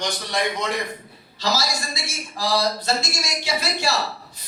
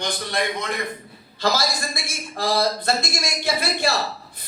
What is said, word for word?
Personal life, what if? हमारी जिंदगी जिंदगी में क्या फिर क्या